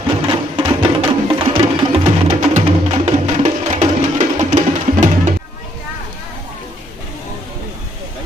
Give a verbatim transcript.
(no speech)